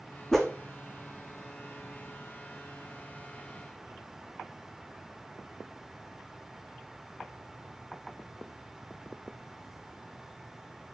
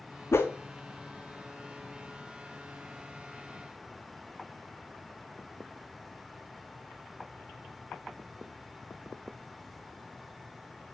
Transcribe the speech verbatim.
(no speech)